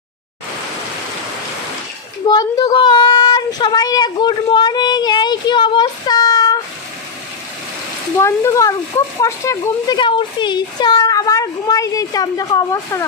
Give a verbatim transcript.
বন্ধুগণ সবাইরে good morning. এই কি অবস্থা বন্ধুগণ, খুব কষ্টে ঘুম থেকে উঠছি, ইচ্ছা আবার ঘুমাই যেতাম। দেখো অবস্থা।